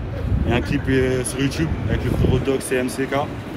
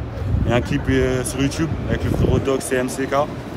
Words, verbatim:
et un clip sur YouTube avec le frérot Dox et M C K.